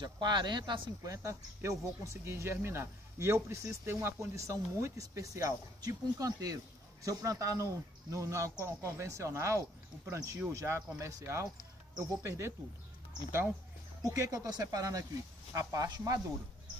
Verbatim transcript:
quarenta a cinquenta eu vou conseguir germinar. E eu preciso ter uma condição muito especial, tipo um canteiro. Se eu plantar no, no, no convencional, o plantio já comercial, eu vou perder tudo. Então, por que que eu estou separando aqui? A parte madura.